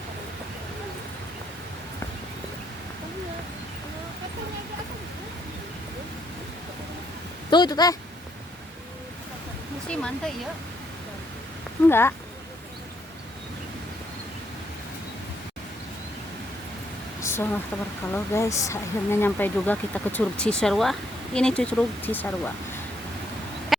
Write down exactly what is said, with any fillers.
Tuh itu teh. Musiman teh ya? Enggak. Bismillah tabarakallah guys, akhirnya nyampe juga kita ke Curug Cisarua. Ini Curug Cisarua.